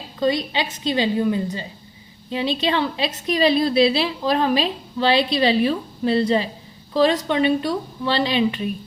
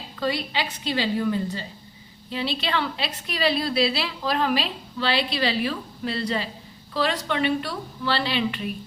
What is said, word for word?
कोई एक्स की वैल्यू मिल जाए, यानी कि हम एक्स की वैल्यू दे दें और हमें वाई की वैल्यू मिल जाए कोरस्पॉन्डिंग टू वन एंट्री।